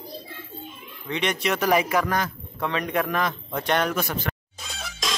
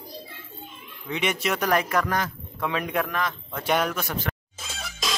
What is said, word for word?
video अच्छी हो तो लाइक करना, कमेंट करना और चैनल को सब्सक्राइब